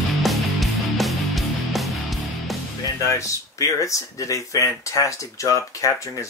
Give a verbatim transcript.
Van Dyke Spirits did a fantastic job capturing his